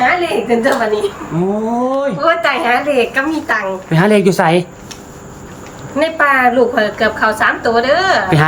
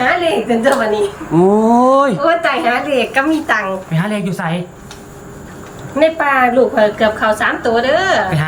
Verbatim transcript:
หาเลขจนเจอวันนี้โอ้ยโอ้ใจหาเลขก็มีตังค์ไปหาเลขอยู่ไสในป่าลูกเกือบเข้าสามตัวเด้อ